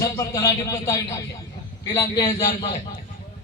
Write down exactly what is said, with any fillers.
સરપંચ તલાટી બતાવી નાખે પેલા બે હજાર મળે